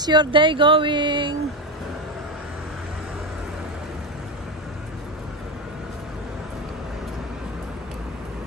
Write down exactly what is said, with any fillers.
How's your day going?